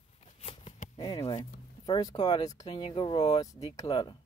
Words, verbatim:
Anyway, first card is clean your garage, declutter.